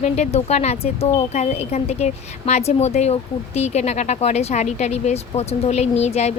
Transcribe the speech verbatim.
হাজবেন্ডের দোকান আছে, তো ওখানে এখান থেকে মাঝে মধ্যেই ও কুর্তি কেনাকাটা করে, শাড়ি টাড়ি বেশ পছন্দ হলেই নিয়ে যায়।